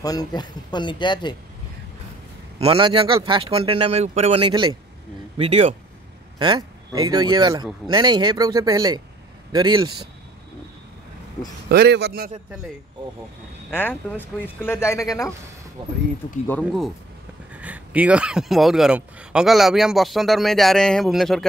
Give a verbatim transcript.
furniture छे मन अच्छे अंकल फास्ट कंटेंट में ऊपर बन थे वीडियो हैं एक जो ये वाला नहीं नहीं हे प्रभु से पहले जो रील्स अरे बदना से चले ओहो हैं तुम इसको स्कूल जाए ना केना अरे तो की गरम को की गरम बहुत गरम अंकल अभी हम बस सेंटर में जा रहे हैं भुवनेश्वर